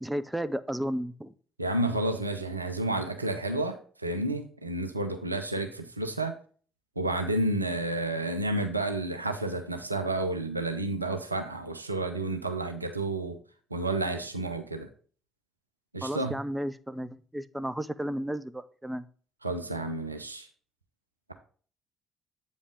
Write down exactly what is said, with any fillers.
مش هيتفاجئ اظن. يا عم خلاص ماشي، احنا هنعزمه على الاكله الحلوه فاهمني، الناس برضو كلها تشارك في فلوسها. وبعدين آه، نعمل بقى الحفله ذات نفسها بقى، والبلالين بقى وتفرقع والشغله دي، ونطلع الجاتو ونولع الشموع وكده. خلاص يا قشطه. عم، قشطه ماشي قشطه، انا هخش اكلم الناس دلوقتي كمان. خالص يا عم ماشي.